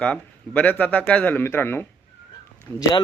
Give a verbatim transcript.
का बऱ्याच आता काय झालं मित्रांनो, ज्या